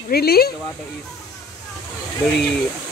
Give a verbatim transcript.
Really? The water is very